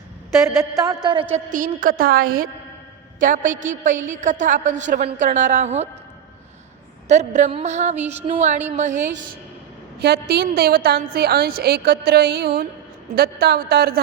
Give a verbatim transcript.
तर दत्तावताराच्या तीन कथा आहेत, त्यापैकी पहिली कथा आपण श्रवण करणार आहोत. तर ब्रह्मा, विष्णू आणि महेश ह्या तीन देवतांचे अंश एकत्र येऊन दत्तावतार